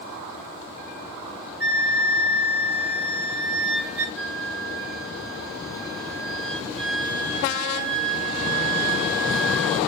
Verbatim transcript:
(no speech)